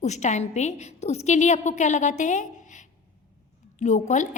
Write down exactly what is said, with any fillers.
उस टाइम पे, तो उसके लिए आपको क्या लगाते हैं, लोकल